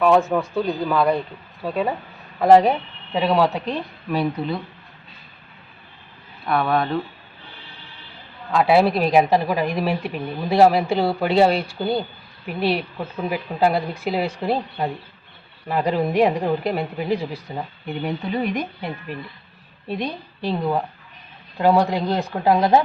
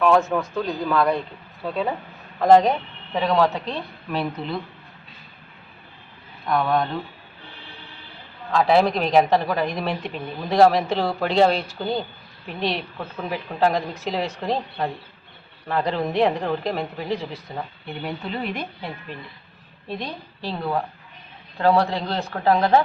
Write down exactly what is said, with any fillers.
కావాల్సిన వస్తువులు ఇది మాగయ్యకి, ఓకేనా. అలాగే తిరగమాతకి మెంతులు, ఆవాలు, ఆ టైంకి మీకు ఎంత కూడా ఇది మెంతి పిండి. ముందుగా మెంతులు పొడిగా వేయించుకుని పిండి కొట్టుకుని పెట్టుకుంటాం కదా మిక్సీలో వేసుకుని, అది నా దగ్గర ఉంది అందుకని ఊరికే మెంతి పిండి చూపిస్తున్నా. ఇది మెంతులు, ఇది మెంతి పిండి, ఇది ఇంగువ. తిరగమాతలో ఇంగువ వేసుకుంటాం కదా,